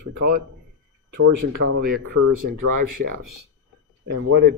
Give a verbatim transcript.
we call it. Torsion commonly occurs in drive shafts. And what it